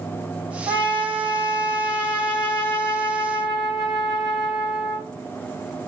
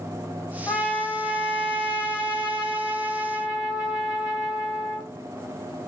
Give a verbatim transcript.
(no speech)